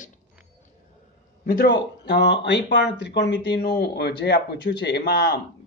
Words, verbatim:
મિત્રો અહીં પણ ત્રિકોણમિતિનું જે આ પૂછ્યું છે એમાં